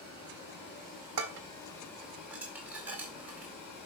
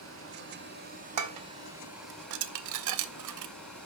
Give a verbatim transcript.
(no speech)